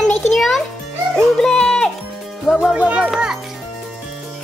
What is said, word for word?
Making your own? Oobleck! Whoa, whoa, whoa, whoa.